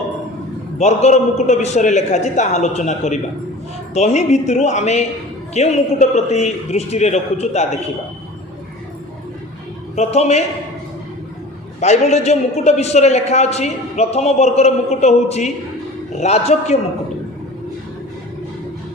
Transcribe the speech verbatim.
ବର୍ଗର ମୁକୁଟ ବିଷୟରେ ଲେଖା ଅଛି ତାହା ଆଲୋଚନା କରିବା। ତହିଁ ଭିତରୁ ଆମେ କେଉଁ ମୁକୁଟ ପ୍ରତି ଦୃଷ୍ଟିରେ ରଖୁଛୁ ତାହା ଦେଖିବା। ପ୍ରଥମେ ବାଇବଲରେ ଯେଉଁ ମୁକୁଟ ବିଷୟରେ ଲେଖା ଅଛି, ପ୍ରଥମ ବର୍ଗର ମୁକୁଟ ହେଉଛି ରାଜକୀୟ ମୁକୁଟ।